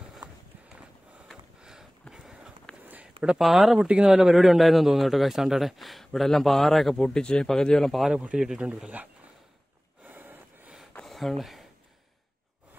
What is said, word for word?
ഇവിടെ പാറ പൊട്ടിക്കുന്ന വല്ല പരിപാടി ഉണ്ടായിരുന്നു തോന്നുന്നു കേട്ടോ ഗൈസ്. കണ്ടേ ഇവിടെ എല്ലാം പാറയൊക്കെ പൊട്ടിച്ച് പകുതിയോളം പാറ പൊട്ടിച്ചിട്ടിട്ടുണ്ട് ഇവിടെ എല്ലാം.